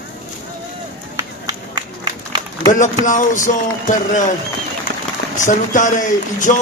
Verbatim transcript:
Un bel applauso per salutare i giovani.